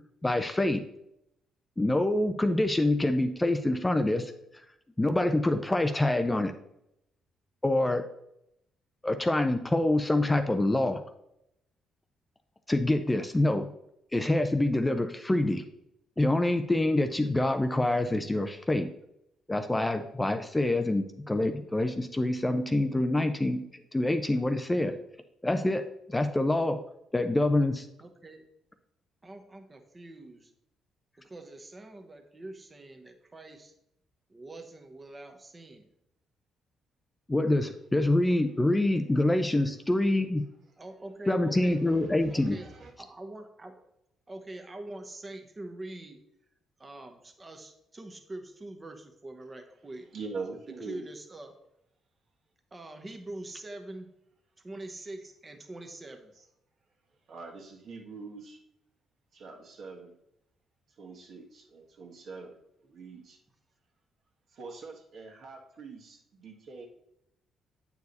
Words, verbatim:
by faith. No condition can be placed in front of this. Nobody can put a price tag on it or, or try and impose some type of law to get this. No, it has to be delivered freely. The only thing that you, God requires is your faith. That's why, I, why it says in Galatians three, seventeen through nineteen through eighteen, what it said. That's it. That's the law that governs. Okay, I'm, I'm confused because it sounds like you're saying that Christ wasn't without sin. What does, just read, read Galatians three, oh, okay, seventeen okay. through eighteen. Okay. I, I want, I, okay, I want Saint to read um, uh, two scripts, two verses for me right quick yeah. to clear this up. Uh, Hebrews seven, twenty-six and twenty-seven. All right, this is Hebrews chapter seven, twenty-six and twenty-seven. It reads, for such a high priest became